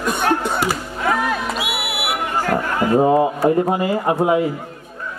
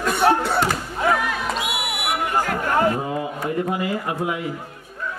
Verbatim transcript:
र अहिले भने आफूलाई